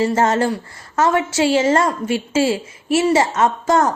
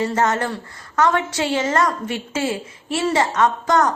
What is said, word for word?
இருந்தாலும் அவற்றையெல்லாம் விட்டு இந்த அப்பா